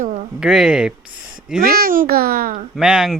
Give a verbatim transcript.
Grapes. Is Mango. it? Mango.